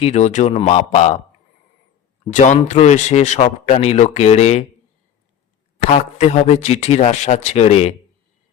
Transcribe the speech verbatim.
পাখির ওজন মাপা। যন্ত্র এসে সবটা নিল কেড়ে, থাকতে হবে চিঠির আশা ছেড়ে।